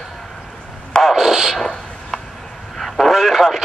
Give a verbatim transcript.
us. We have to